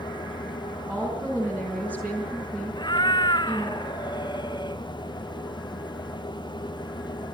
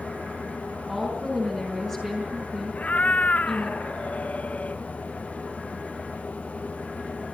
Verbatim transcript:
All preliminaries being complete.